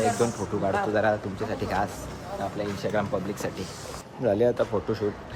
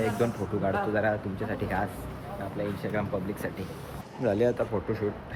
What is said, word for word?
एक दोन फोटो काढतो जरा तुमच्यासाठी खास आपल्या इंस्टाग्राम पब्लिकसाठी. झाले आता फोटोशूट.